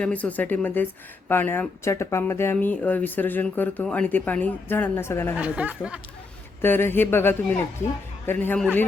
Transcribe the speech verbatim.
आम्ही सोसायटीमध्येच पाण्याच्या टपामध्ये आम्ही विसर्जन करतो आणि ते पाणी झाडांना सगळ्यांना घालत असतो. तर हे बघा तुम्ही नक्की, कारण ह्या मुली